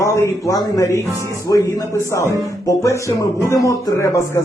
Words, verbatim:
І плани на рік всі свої написали. По-перше, ми будемо, треба сказати,